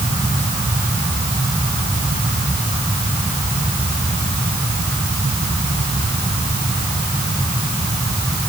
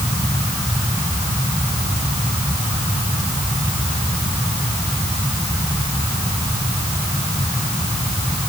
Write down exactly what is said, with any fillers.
(no speech)